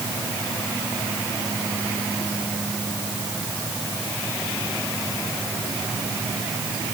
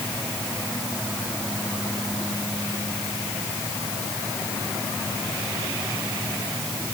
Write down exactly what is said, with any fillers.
(no speech)